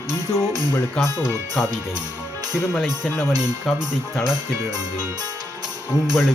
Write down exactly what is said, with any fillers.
இதோ உங்களுக்காக ஒரு கவிதை. திருமலை தென்னவனின் கவிதை தளத்திலிருந்து உங்களுக்கு